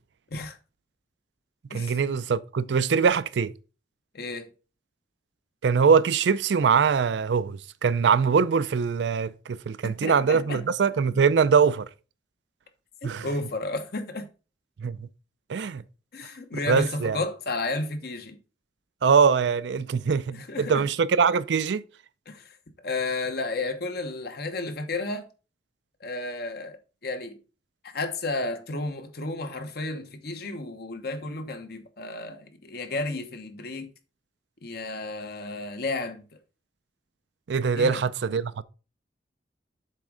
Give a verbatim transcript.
كان جنيه بالظبط، كنت بشتري بيه حاجتين. ايه؟ كان هو كيس شيبسي ومعاه هوز. كان عم بلبل في ال... في الكانتين عندنا في المدرسه كان مفهمنا ان ده اوفر. اوفر اه. ويعمل بس يعني صفقات على عيال في كيجي. اه يعني انت انت مش فاكر حاجه في كي جي؟ آه لا، يعني كل الحاجات اللي فاكرها، آه يعني حادثة تروما تروما حرفيا في كيجي، والباقي كله كان بيبقى يا جري في البريك، يا لعب ايه ده؟ ايه كده. الحادثه دي؟ إيه اللي حصل؟